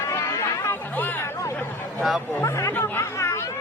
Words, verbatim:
ครับผม